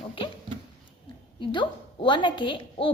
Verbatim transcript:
okay, ಇದು ಒನಕೆ ಓ